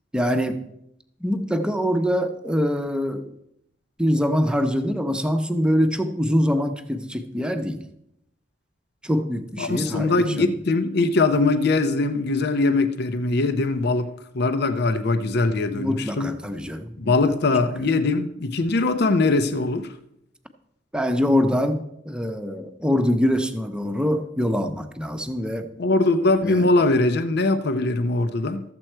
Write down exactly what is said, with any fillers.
Yani mutlaka orada e, bir zaman harcanır ama Samsun böyle çok uzun zaman tüketecek bir yer değil. Çok büyük bir şehir Samsun'da hala. gittim, ilk adımı gezdim, güzel yemeklerimi yedim, balıkları da galiba güzel diye duymuştum. Mutlaka tabii canım. Balık da yedim. İkinci rotam neresi olur? Bence oradan e, Ordu Giresun'a doğru yol almak lazım ve Ordu'da bir e, mola vereceğim. Ne yapabilirim Ordu'da?